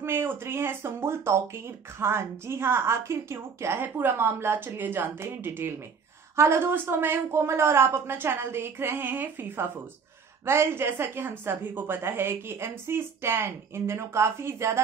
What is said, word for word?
में उतरी हैं सुंबुल तौकीर खान। जी हाँ, आखिर क्यों, क्या है पूरा मामला, चलिए जानते हैं डिटेल में। हेलो दोस्तों, मैं हूं कोमल और आप अपना चैनल देख रहे हैं फीफा फूज। वेल well, जैसा कि हम सभी को पता है कि एमसी स्टैन इन दिनों काफी ज्यादा